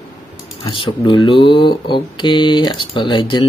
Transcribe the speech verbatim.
Masuk dulu. Oke, Asphalt Legend